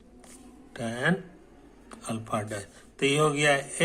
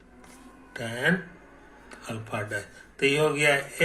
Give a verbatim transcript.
tan alpha dash. तो ये हो गया